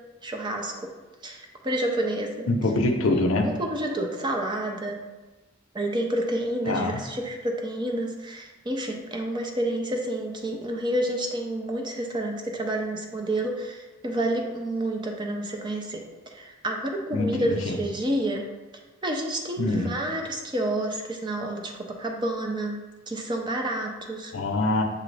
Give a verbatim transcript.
churrasco, comida japonesa. Um pouco de tudo, Um né? pouco de tudo, salada, aí tem proteínas, diversos Tá. tipos de proteínas. Enfim, é uma experiência assim que no Rio a gente tem muitos restaurantes que trabalham nesse modelo e vale muito a pena você conhecer. Agora, comida do dia a Entendi. dia, a gente tem Hum. vários quiosques na orla de Copacabana que são baratos. Ah.